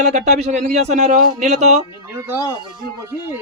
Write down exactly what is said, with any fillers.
గట్టా అభిషేకం ఎందుకు చేస్తున్నారు? నీళ్ళతో